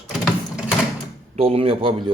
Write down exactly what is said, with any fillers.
dolum yapabiliyoruz.